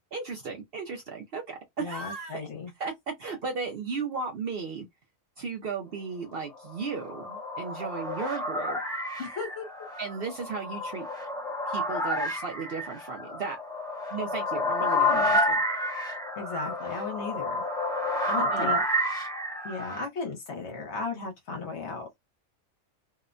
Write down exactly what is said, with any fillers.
Interesting, interesting. Okay. Yeah, it's crazy. But then you want me to go be like you and join your group, and this is how you treat people that are slightly different from you. That, no, thank you. I'm really not interested. Exactly. I wouldn't either. I don't think, yeah, I couldn't stay there. I would have to find a way out.